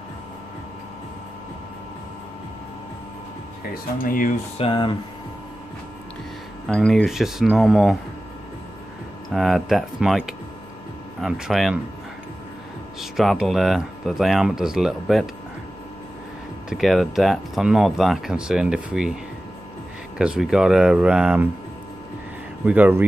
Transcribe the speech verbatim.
Okay, so I'm going to use um, I'm going to use just a normal uh, depth mic and try and straddle the, the diameters a little bit to get a depth. I'm not that concerned if we, because we got a um, we got a